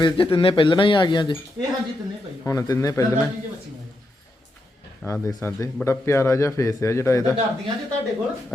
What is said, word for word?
ਵੀਰ ਜੀ ਤਿੰਨੇ ਪਹਿਲਾਂ ਹੀ ਆ ਗਈਆਂ ਜੀ ਇਹ ਹਾਂਜੀ ਤਿੰਨੇ ਪਹਿਲਾਂ ਹੁਣ ਤਿੰਨੇ ਪਹਿਲਾਂ ਆ ਦੇਖ ਸਕਦੇ ਬੜਾ ਪਿਆਰਾ ਜਿਹਾ ਫੇਸ ਹੈ ਜਿਹੜਾ ਇਹਦਾ ਡਰਦੀਆਂ ਜੀ ਤੁਹਾਡੇ ਕੋਲ